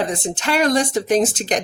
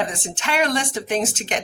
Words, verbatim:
this entire list of things to get